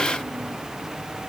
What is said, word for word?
(no speech)